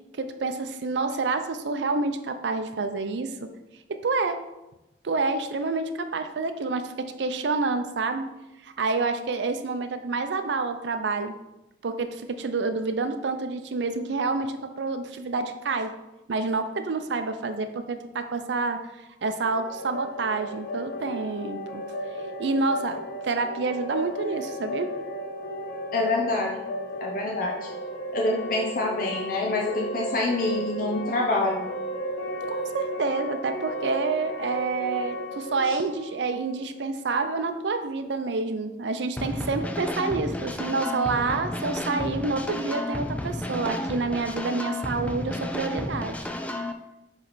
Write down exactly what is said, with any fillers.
que tu pensa assim, nossa, será que eu sou realmente capaz de fazer isso? E tu é, tu é extremamente capaz de fazer aquilo, mas tu fica te questionando, sabe? Aí eu acho que esse momento é o que mais abala o trabalho, porque tu fica te du- duvidando tanto de ti mesmo que realmente a tua produtividade cai. Mas não porque tu não saiba fazer, porque tu tá com essa, essa autossabotagem todo tempo. E, nossa, terapia ajuda muito nisso, sabia? É verdade, é verdade. Eu tenho que pensar bem, né? Mas eu tenho que pensar em mim, não no trabalho. Com certeza, até porque é, tu só é, indis- é indispensável na tua vida mesmo. A gente tem que sempre pensar nisso. Assim, nossa, lá, se eu sair, no outro dia tem outra pessoa. Aqui na minha vida, minha saúde, eu sou prioridade.